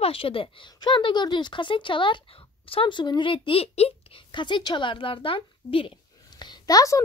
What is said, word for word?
başladı. Şu anda gördüğünüz kaset çalar Samsung'un ürettiği ilk kaset çalarlardan biri. Daha sonra